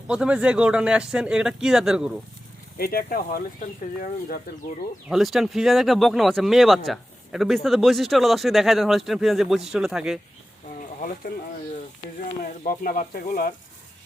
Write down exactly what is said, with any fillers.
প্রথমে যে গরুটা নিয়ে আসছেন এটা কি জাতের গরু? এটা একটা হলস্টাইন ফ্রিজিয়ান জাতের গরু। হলস্টাইন ফ্রিজিয়ান একটা বকনা বাচ্চা, মেয়ে বাচ্চা। একটু বিস্তারিত বৈশিষ্ট্যগুলো দর্শক দেখাই দেন, হলস্টাইন ফ্রিজিয়ান যে বৈশিষ্ট্যগুলো থাকে। হলস্টাইন ফ্রিজিয়ানের বকনা বাচ্চাগুলোর